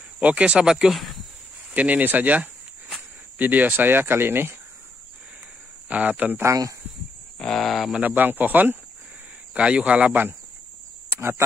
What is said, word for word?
Oke sahabatku, mungkin ini saja video saya kali ini uh, tentang uh, menebang pohon kayu halaban.